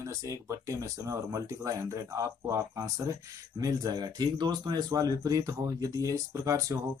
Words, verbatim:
Minus एक बट्टे में समय और मल्टीप्लाई हंड्रेड, आपको आपका आंसर मिल जाएगा। ठीक दोस्तों, ये सवाल विपरीत हो, यदि ये इस प्रकार से हो